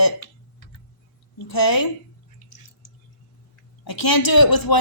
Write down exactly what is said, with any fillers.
it. Okay? I can't do it with one